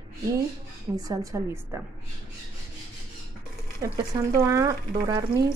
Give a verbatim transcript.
y mi salsa lista. Empezando a dorar mis